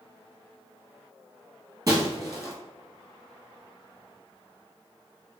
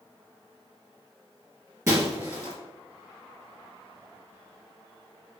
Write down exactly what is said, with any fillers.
(no speech)